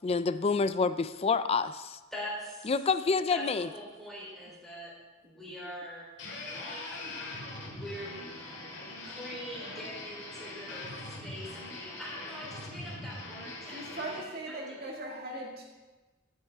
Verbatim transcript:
you know, the boomers were before us. That's, You're confusing me. The whole point is that we are, we're pre-getting into the space of being, I don't know, I just made up that word. She's trying to say that you guys are headed